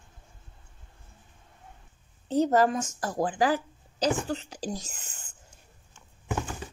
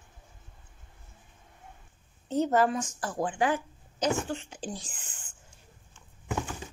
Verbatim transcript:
Y vamos a guardar estos tenis.